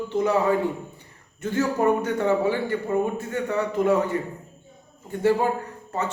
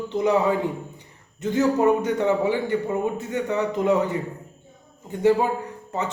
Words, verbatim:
তোলা হয়নি, যদিও পরবর্তীতে তারা বলেন যে পরবর্তীতে তারা তোলা হয়েছে, কিন্তু এরপর